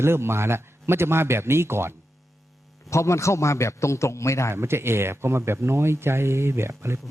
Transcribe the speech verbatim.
เริ่มมาแล้วมันจะมาแบบนี้ก่อนเพราะมันเข้ามาแบบตรงๆไม่ได้มันจะแอบเข้ามาแบบน้อยใจแบบอะไร